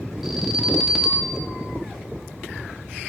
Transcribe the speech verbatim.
Cash.